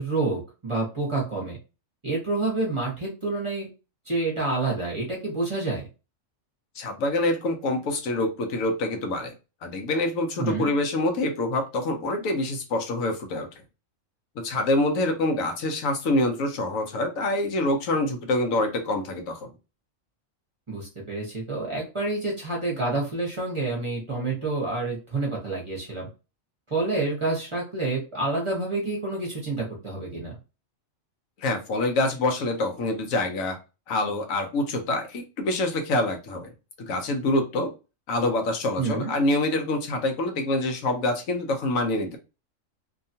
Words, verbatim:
রোগ বা পোকা কমে। এর প্রভাবে মাঠের তুলনায় যে এটা আলাদা, এটা কি বোঝা যায়? ছাদ বাগানে এরকম কম্পোস্টের রোগ প্রতিরোধটা কিন্তু বাড়ে। আর দেখবেন এরকম ছোট হুম। পরিবেশের মধ্যে এই প্রভাব তখন অনেকটাই বেশি স্পষ্ট হয়ে ফুটে ওঠে। তো ছাদের মধ্যে এরকম গাছের স্বাস্থ্য নিয়ন্ত্রণ সহজ হয়, তাই এই যে রোগ ছড়ানোর ঝুঁকিটা কিন্তু অনেকটা কম থাকে তখন। বুঝতে পেরেছি। তো একবার এই যে ছাদে গাঁদা ফুলের সঙ্গে আমি টমেটো আর ধনেপাতা লাগিয়েছিলাম। ফলের গাছ রাখলে আলাদাভাবে কি কোনো কিছু চিন্তা করতে হবে কিনা? হ্যাঁ, ফলের গাছ বসালে তখন কিন্তু জায়গা, আলো আর উচ্চতা একটু বেশি আসলে খেয়াল রাখতে হবে। তো গাছের দূরত্ব, আলো বাতাস চলাচল হুম। আর নিয়মিত এরকম ছাঁটাই করলে দেখবেন যে সব গাছ কিন্তু তখন মানিয়ে নিতে পারে।